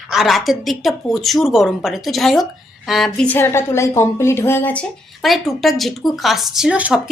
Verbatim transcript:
আর রাতের দিকটা প্রচুর গরম পড়ে। তো যাই হোক, বিছানাটা তোলাই কমপ্লিট হয়ে গেছে, মানে টুকটাক যেটুকু কাজ ছিল সব